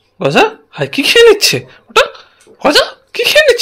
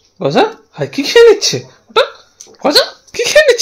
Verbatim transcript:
গজা হাই কি খেয়ে নিচ্ছে ওটা? গজা কি খেয়ে নিচ্ছে?